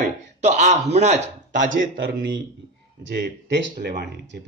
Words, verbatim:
તો આ હમણાં જ તાજેતરની જે ટેસ્ટ લેવાની જે